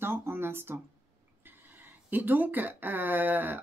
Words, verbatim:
instant en instant. Et donc, euh,